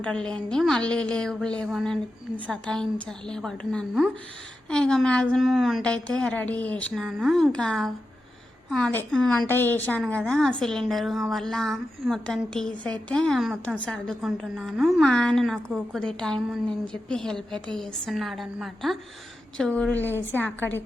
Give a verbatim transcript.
అంటారులేండి. మళ్ళీ లేవు లేవు అని సతాయించాలి వాడు నన్ను. ఇక మ్యాక్సిమం వంట అయితే రెడీ చేసినాను. ఇంకా అదే వంట చేశాను కదా, ఆ సిలిండరు వల్ల మొత్తం తీసి అయితే మొత్తం సర్దుకుంటున్నాను. మా ఆయన నాకు కొద్దిగా టైం ఉందని చెప్పి హెల్ప్ అయితే చేస్తున్నాడు అనమాట. చూడు లేసి అక్కడికి